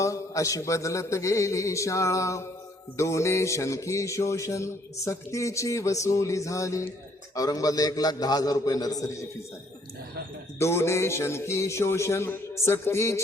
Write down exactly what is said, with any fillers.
अशी बदलत गेली शाळा. डोनेशन की शोषण, सक्तीची वसुली झाली. औरंगाबादला एक लाख दहा हजार रुपये नर्सरीची फीस आहे. डोनेशन की शोषण, सक्तीची